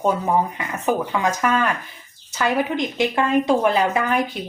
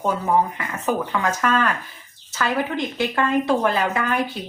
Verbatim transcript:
คนมองหาสูตรธรรมชาติใช้วัตถุดิบใกล้ๆตัวแล้วได้ผิว